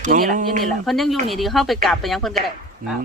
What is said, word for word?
อยู่นี่แหละอยู่นี่แหละเพิ่นยังอยู่นี่ดีเข้าไปกราบไปยังเพิ่นก็ได้